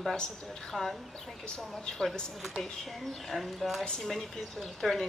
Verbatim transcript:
Ambassador Khan, thank you so much for this invitation, and uh, I see many people turning